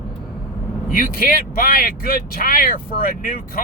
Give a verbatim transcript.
You can't buy a good tire for a new car.